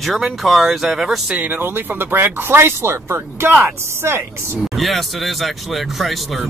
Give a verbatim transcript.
German cars I've ever seen, and only from the brand Chrysler, for God's sakes! Yes, it is actually a Chrysler.